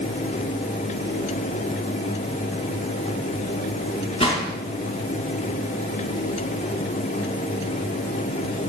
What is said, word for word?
(no speech)